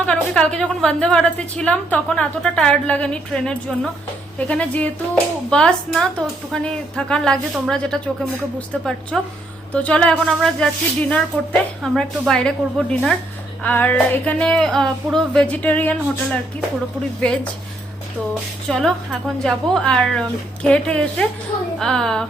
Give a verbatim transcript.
কেন কি কালকে যখন বন্দে ভারতে ছিলাম তখন এতটা টায়ার্ড লাগেনি ট্রেনের জন্য। এখানে যেহেতু বাস না তো একটুখানি থাকান লাগছে, তোমরা যেটা চোখে মুখে বুঝতে পারছো। তো চলো এখন আমরা যাচ্ছি ডিনার করতে, আমরা একটু বাইরে করব ডিনার। আর এখানে পুরো ভেজিটেরিয়ান হোটেল আর কি, পুরোপুরি ভেজ। তো চলো এখন যাব আর খেয়ে টেয়ে এসে